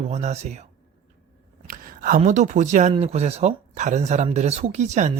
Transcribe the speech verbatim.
원하세요. 아무도 보지 않는 곳에서 다른 사람들을 속이지 않는